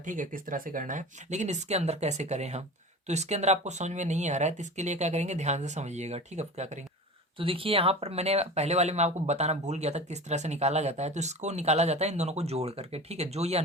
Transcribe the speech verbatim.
ठीक है, किस तरह से करना है। लेकिन इसके अंदर कैसे करें हम, तो इसके अंदर आपको समझ में नहीं आ रहा है, तो इसके लिए क्या करेंगे, ध्यान से समझिएगा। ठीक है, अब क्या करेंगे, तो देखिए यहाँ पर मैंने पहले वाले में आपको बताना भूल गया था किस तरह से निकाला जाता है। तो इसको निकाला जाता है इन दोनों को जोड़ करके। ठीक है, जो ये